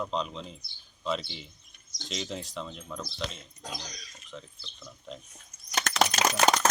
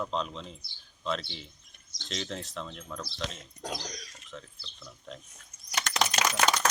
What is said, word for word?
పాల్గొని వారికి చేయూతనిస్తామని చెప్పి మరొకసారి ఒకసారి చెప్తున్నాను. Thank you.